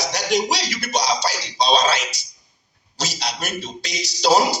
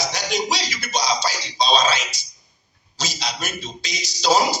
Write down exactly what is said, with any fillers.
that the way you people are fighting for our rights, we are going to pay stones